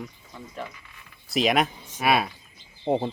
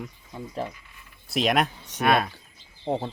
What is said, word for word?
มันจะเสียนะอ่าโอ้คุณ